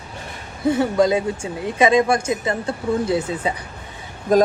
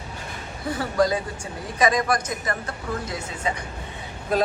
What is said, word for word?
భలే కూర్చుంది. ఈ కరివేపాకు చెట్టు అంతా ప్రూన్ చేసేసా.